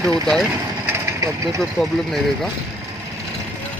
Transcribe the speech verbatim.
होता है, अपने को प्रॉब्लम नहीं रहेगा।